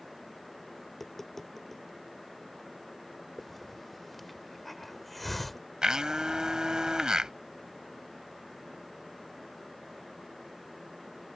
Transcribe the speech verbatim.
(no speech)